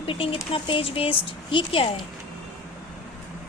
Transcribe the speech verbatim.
Repeating इतना page waste, ये क्या है?